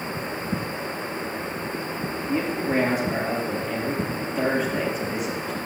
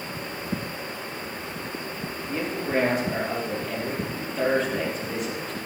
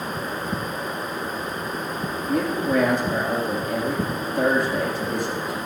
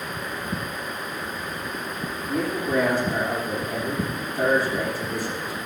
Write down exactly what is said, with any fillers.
Vehicle grounds are open every Thursday to visitors.